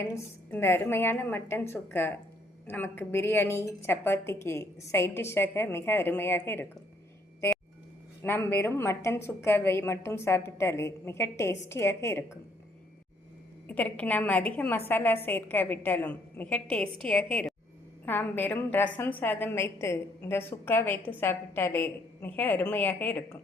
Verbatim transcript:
Friends, இந்த அருமையான mutton சுக்கா நமக்கு பிரியாணி சப்பாத்திக்கு சைட் டிஷ்ஷாக மிக அருமையாக இருக்கும். நாம் வெறும் மட்டன் சுக்காவை மட்டும் சாப்பிட்டாலே மிக டேஸ்டியாக இருக்கும். இதற்கு நாம் அதிக மசாலா சேர்க்காவிட்டாலும் மிக டேஸ்டியாக இருக்கும். நாம் வெறும் ரசம் சாதம் வைத்து இந்த சுக்கா வைத்து சாப்பிட்டாலே மிக அருமையாக இருக்கும்.